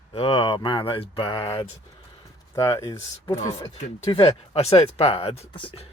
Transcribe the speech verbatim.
Oh man, that is bad. That is. What no, to, be, to be fair, I say it's bad.